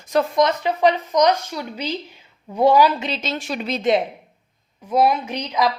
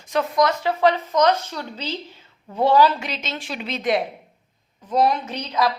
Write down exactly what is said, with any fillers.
So first of all, first should be warm greeting should be there. Warm greet आप